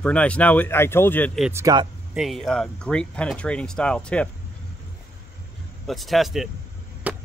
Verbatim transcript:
super nice. Now, I told you it's got a uh, great penetrating style tip. Let's test it.